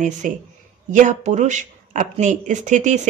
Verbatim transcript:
से यह पुरुष अपनी स्थिति से